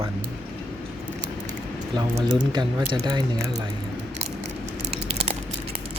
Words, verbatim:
วันเรามาลุ้นกันว่าจะได้เนื้ออะไร